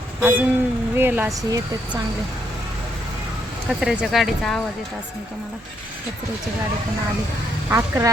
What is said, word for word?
अजून वेळ असे येतात चांगले. कचऱ्याच्या गाडीचा आवाज येत असेल तुम्हाला. कचऱ्याची गाडी पण आली. अकरा